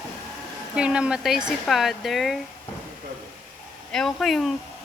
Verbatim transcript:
Yung namatay si father. Ewan ko yung